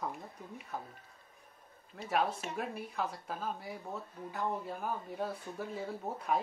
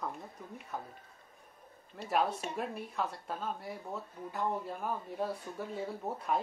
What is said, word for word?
खाऊंगा, तुम ही खा लो। मैं ज़्यादा शुगर नहीं खा सकता ना, मैं बहुत बूढ़ा हो गया ना, मेरा शुगर लेवल बहुत हाई